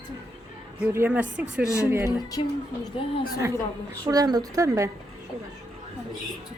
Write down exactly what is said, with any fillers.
Yürüyemezsin, sürünür bir yerine. Kim burada? Ha, Söngül abla. Buradan da tutalım ben. Şuradan. Hadi tut.